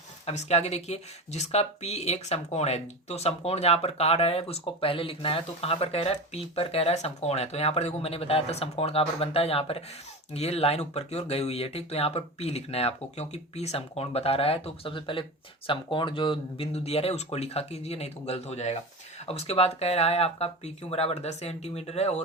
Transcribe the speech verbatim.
अब इसके आगे देखिए, जिसका P एक समकोण है, तो समकोण जहाँ पर कहा रहा है उसको पहले लिखना है। तो कहाँ पर कह रहा है, P पर कह रहा है समकोण है। तो यहाँ पर देखो मैंने बताया था समकोण कहाँ पर बनता है, जहाँ पर ये लाइन ऊपर की ओर गई हुई है, ठीक। तो यहाँ पर P लिखना है आपको, क्योंकि P समकोण बता रहा है। तो सबसे पहले समकोण जो बिंदु दिया है उसको लिखा कीजिए, नहीं तो गलत हो जाएगा। अब उसके बाद कह रहा है आपका P Q बराबर दस सेंटीमीटर है और